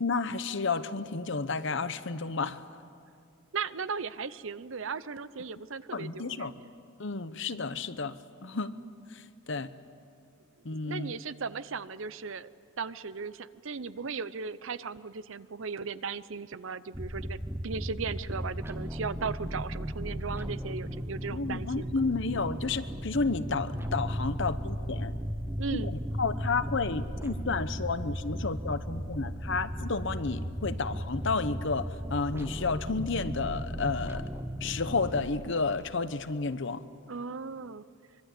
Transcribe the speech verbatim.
那还是要冲挺久，大概二十分钟吧。那那倒也还行，对，二十分钟其实也不算特别久。接受。嗯，是的，是的，对，那你嗯。是怎么想的？就是当时就是想，就是你不会有就是开长途之前不会有点担心什么？就比如说这个毕竟是电车吧，就可能需要到处找什么充电桩这些，有这有这种担完全心吗？没有，就是比如说你导导航到 B 点，B 点嗯，以后它会计算说你什么时候需要充电了，它自动帮你会导航到一个呃你需要充电的呃时候的一个超级充电桩。哦，